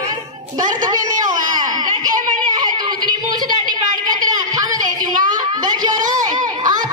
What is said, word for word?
दर्द भी नहीं हुआ है।